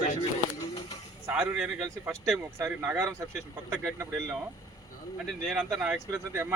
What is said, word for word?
Sir నేను కలిసి first time ఒకసారి నాగారం సబ్స్టేషన్ కొత్తగా కట్టినప్పుడు వెళ్ళాం. అంటే నేనంతా నా ఎక్స్పీరియన్స్ అంతా